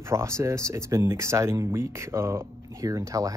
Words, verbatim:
process. It's been an exciting week uh, here in Tallahassee.